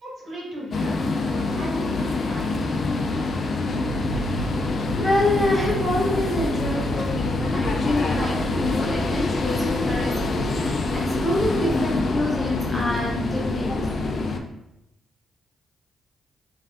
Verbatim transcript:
That's great to hear. Well, I have always enjoyed cooking, but I really like new adventures with my recipes. Exploring different cuisines and techniques.